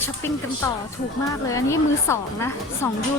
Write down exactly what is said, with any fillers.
ช้อปปิ้งกันต่อถูกมากเลยอันนี้มือสองนะสองยู